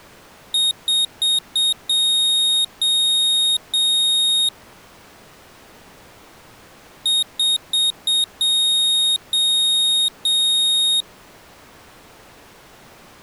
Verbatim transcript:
(no speech)